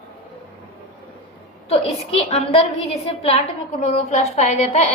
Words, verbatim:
तो इसके अंदर भी जैसे प्लांट में क्लोरोप्लास्ट पाया जाता है,